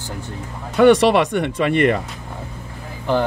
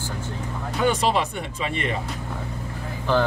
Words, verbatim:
绳之以法。他的手法是很专业啊。